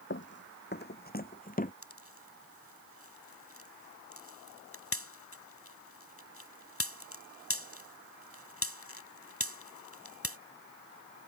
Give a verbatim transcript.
(no speech)